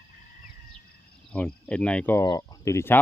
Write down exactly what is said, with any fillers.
เอ็นในก็ตื่นเช้า